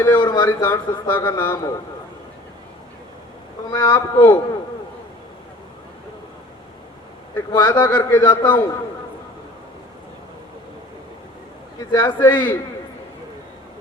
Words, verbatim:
और हमारी जांच संस्था का नाम हो। तो मैं आपको एक वायदा करके जाता हूं कि जैसे ही